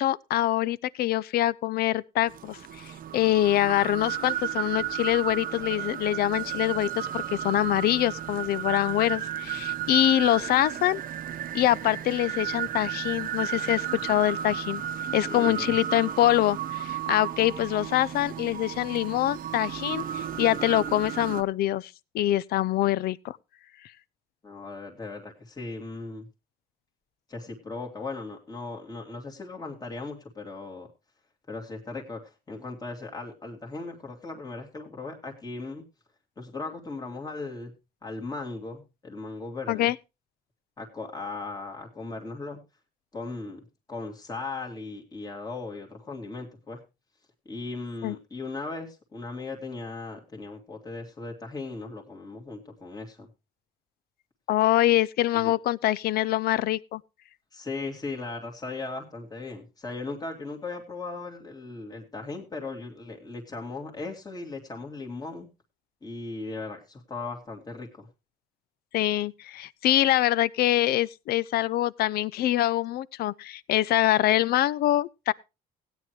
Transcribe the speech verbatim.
Ahorita que yo fui a comer tacos, eh, agarré unos cuantos, son unos chiles güeritos, le, dice- le llaman chiles güeritos porque son amarillos, como si fueran güeros, y los asan y aparte les echan tajín, no sé si has escuchado del tajín, es como un chilito en polvo. Ah, ok, pues los asan, les echan limón, tajín y ya te lo comes a mordidos y está muy rico. No, de, de verdad que sí, mm, que sí provoca. Bueno, no, no, no, no sé si lo aguantaría mucho, pero, pero sí está rico. En cuanto a ese, al, al tajín, me acuerdo que la primera vez que lo probé, aquí mm, nosotros acostumbramos al, al mango, el mango verde, Ok, a, co- a, a comérnoslo con, con sal y, y adobo y otros condimentos, pues. Y, sí. mm, y una vez, una amiga tenía, tenía un pote de eso de tajín y nos lo comemos junto con eso. Oye, es que el mango con tajín es lo más rico. Sí, sí, la verdad sabía bastante bien. O sea, yo nunca, yo nunca había probado el, el, el tajín, pero yo- le, le echamos eso y le echamos limón y de verdad que eso estaba bastante rico. Sí, sí, la verdad que es, es algo también que yo hago mucho, es agarrar el mango,